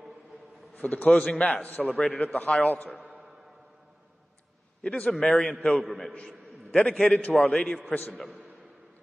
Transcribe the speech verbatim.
for the closing Mass celebrated at the High Altar. It is a Marian pilgrimage dedicated to Our Lady of Christendom,